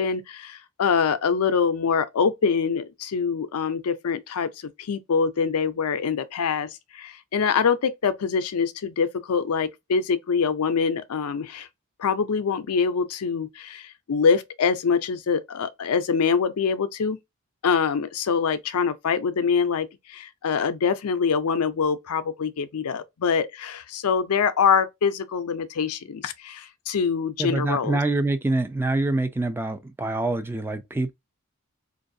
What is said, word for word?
been uh, a little more open to um, different types of people than they were in the past. And I I don't think the position is too difficult. Like physically, a woman um, probably won't be able to lift as much as a uh, as a man would be able to. Um, so like trying to fight with a man, like uh, definitely a woman will probably get beat up. But so there are physical limitations to Yeah, but gender now, roles. now you're making it now you're making it about biology. Like people